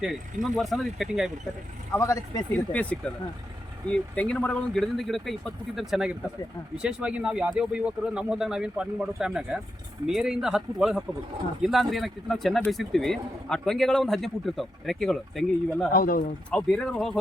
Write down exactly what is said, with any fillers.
ಅಂತೇಳಿ ಇನ್ನೊಂದು ವರ್ಷ ಅಂದ್ರೆ ಕಟಿಂಗ್ ಆಗಿಬಿಡ್ತಾರೆ, ಅವಾಗ ಅದಕ್ಕೆ ಸ್ಪೇಸ್ ಸ್ಪೇಸ್ ಸಿಗ್ತದೆ. ಈ ತೆಂಗಿನ ಮರಗಳು ಗಿಡದಿಂದ ಗಿಡಕ್ಕೆ ಇಪ್ಪತ್ತು ಫುಟ್ ಇದ್ದರೆ ಚೆನ್ನಾಗಿರ್ತದೆ. ವಿಶೇಷವಾಗಿ ನಾವು ಯಾವುದೇ ಒಬ್ಬ ಯುವಕರು ನಮ್ಮ ಹೊಲದಾಗ ನಾವೇನು ಫಾರ್ಮಿಂಗ್ ಮಾಡೋ ಟೈಮ್ನಾಗ ಮೇರೆಯಿಂದ ಹತ್ತು ಫುಟ್ ಒಳಗೆ ಹಾಕೋಬೇಕು. ಇಲ್ಲ ಅಂದ್ರೆ ಏನಾಗ್ತಿತ್ತು, ನಾವು ಚೆನ್ನಾಗಿ ಬೆಳೆಸಿರ್ತೀವಿ, ಆ ಟೊಂಗೆಗಳ ಒಂದು ಹದಿನೈದು ಫುಟ್ ಇರ್ತಾವೆ ರೆಕ್ಕೆಗಳು ತೆಂಗಿ ಇವೆಲ್ಲ, ಅವು ಬೇರೆ